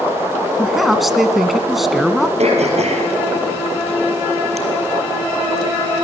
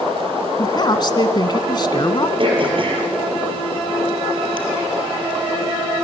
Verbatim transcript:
Perhaps they think it will scare Roger.